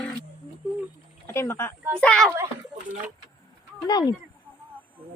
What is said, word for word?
Ate, maka... Isa! Malalim.